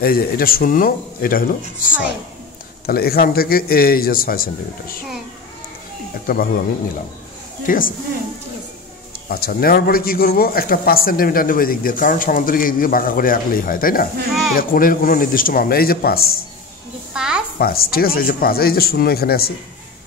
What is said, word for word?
এই যে এটা শূন্য, এটা হলো ছয়, তাহলে এখান থেকে এই যে ছয় সেন্টিমিটার একটা বাহু আমি নিলাম, ঠিক আছে। আচ্ছা, নেওয়ার পরে কি করব, একটা পাঁচ সেন্টিমিটার নেব এই দিক দিয়ে, কারণ সমান্তরিক একদিকে বাঁকা করে আঁকলেই হয়, তাই না? এটা কোণের কোনো নির্দিষ্ট মাপ নেই। এই যে পাঁচ পাঁচ, ঠিক আছে, এই যে পাঁচ, এই যে শূন্য এখানে আছে,